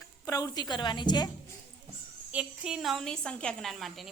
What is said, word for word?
પ્રવૃત્તિ કરવાની છે એકથી નવની સંખ્યા જ્ઞાન માટેની।